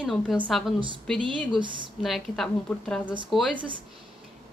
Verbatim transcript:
não pensava nos perigos, né, que estavam por trás das coisas.